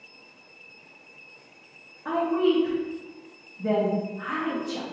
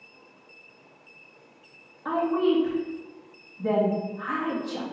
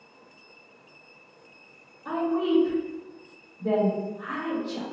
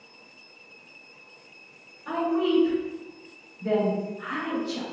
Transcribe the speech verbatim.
I weep. Then I jump.